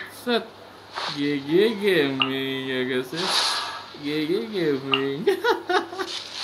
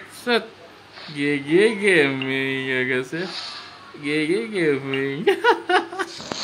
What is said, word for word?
Set. G G Gaming ya guys ya. G G Gaming.